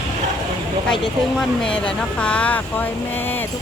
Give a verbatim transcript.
ใกล้จะถึงวันแม่แล้วนะคะขอให้แม่ทุก